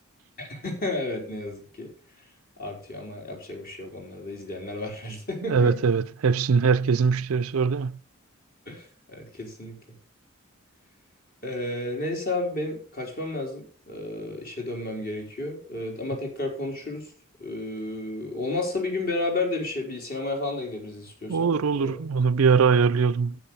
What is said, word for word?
Evet, ne yazık ki artıyor ama yapacak bir şey yok. Onları da izleyenler var herhalde. Evet, evet. Hepsinin, herkesin müşterisi var değil mi? Evet, kesinlikle. Ee, neyse abi, benim kaçmam lazım. Ee, işe dönmem gerekiyor. Ee, ama tekrar konuşuruz. Ee, olmazsa bir gün beraber de bir şey, bir sinemaya falan da gidebiliriz istiyorsan. Olur, olur. Olur. Bir ara ayarlayalım.